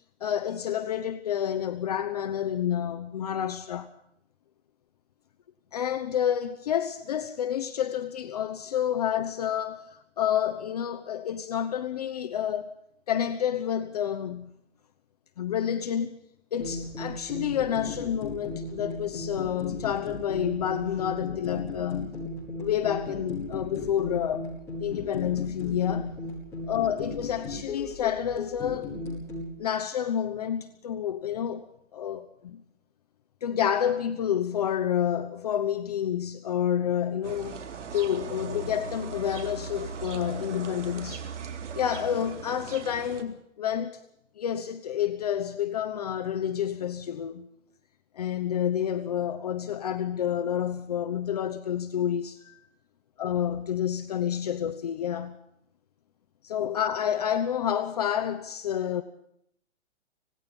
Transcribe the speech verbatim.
Uh, it's celebrated uh, in a grand manner in uh, Maharashtra. And uh, yes, this Ganesh Chaturthi also has, uh, uh, you know, uh, it's not only uh, connected with um, religion, it's actually a national movement that was uh, started by Bal Gangadhar Tilak uh, way back in uh, before uh, the independence of India. Uh, it was actually started as a national movement to, you know, uh, to gather people for uh, for meetings or uh, you know to uh, to get them awareness of uh, independence. Yeah, uh, as the time went, yes, it it has become a religious festival, and uh, they have uh, also added a lot of uh, mythological stories uh, to this Ganesh Chaturthi. Yeah, so I I, I know how far it's uh,